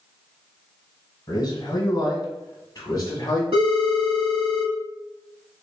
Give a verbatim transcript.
Phrase it how you like, twist it how you